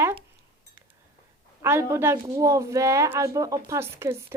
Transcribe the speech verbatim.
albo na głowę, albo opaskę z